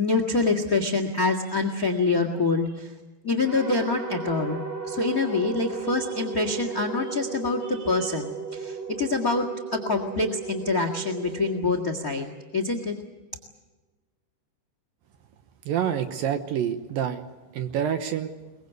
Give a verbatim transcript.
neutral expression as unfriendly or cold, even though they are not at all. So in a way, like first impression are not just about the person, it is about a complex interaction between both the side, isn't it? Yeah, exactly. The interaction